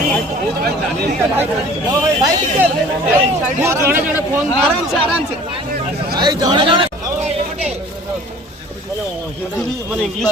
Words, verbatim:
মানে ইংলিশ